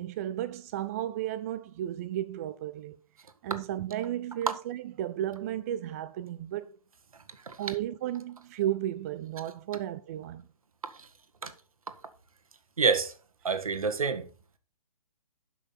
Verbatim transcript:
essential, but somehow we are not using it properly. And sometimes it feels like development is happening, but only for few people, not for everyone. Yes, I feel the same.